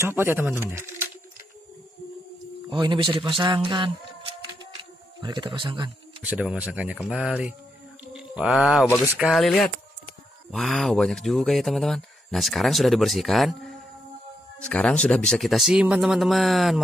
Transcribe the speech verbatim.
copot ya teman-teman ya. Oh, ini bisa dipasangkan. Mari kita pasangkan. Sudah memasangkannya kembali. Wow, bagus sekali, lihat. Wow, banyak juga ya teman-teman. Nah, sekarang sudah dibersihkan. Sekarang sudah bisa kita simpan teman-teman.